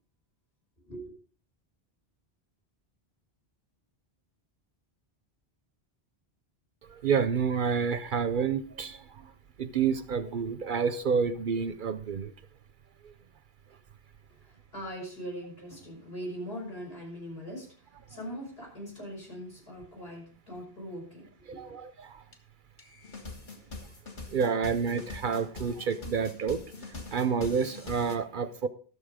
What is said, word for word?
Yeah, no, I haven't. It is a good. I saw it being a build. Uh, it's really interesting, very modern and minimalist. Some of the installations are quite thought provoking. Yeah, I might have to check that out. I'm always uh, up for